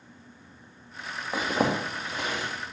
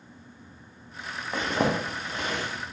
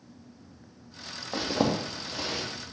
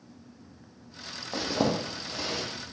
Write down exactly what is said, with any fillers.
(no speech)